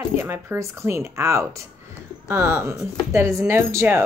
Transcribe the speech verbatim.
to get my purse cleaned out. Um, that is no joke.